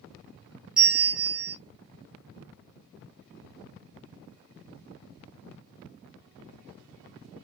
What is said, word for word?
(no speech)